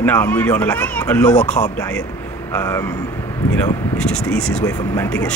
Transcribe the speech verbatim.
Now I'm really on a, like a, a lower carb diet. Um, you know, it's just the easiest way for man to get